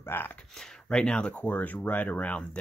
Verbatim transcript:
back. Right now the core is right around there.